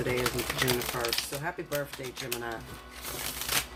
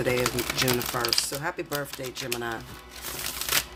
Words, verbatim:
Today is June the first, so happy birthday, Gemini.